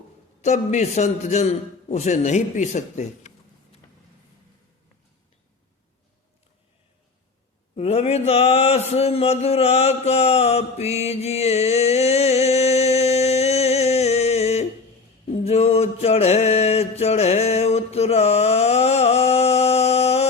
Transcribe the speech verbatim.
तब भी संतजन उसे नहीं पी सकते। रविदास मधुरा का पीजिए, जो चढ़े चढ़े उतरा।